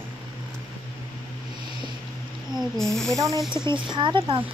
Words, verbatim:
Maybe we don't need to be sad about